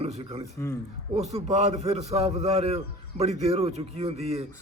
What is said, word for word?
ਸਿੱਖਣ ਸੀ। ਉਸ ਤੋਂ ਬਾਅਦ ਫਿਰ ਸਾਫਦਾਰ ਬੜੀ ਦੇਰ ਹੋ ਚੁੱਕੀ ਹੁੰਦੀ ਹੈ।